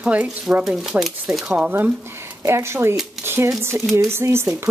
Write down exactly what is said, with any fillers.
plates, rubbing plates they call them. Actually, kids use these. They put